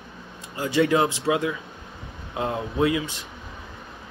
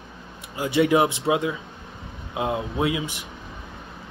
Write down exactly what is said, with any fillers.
uh, J-Dub's brother, uh, Williams.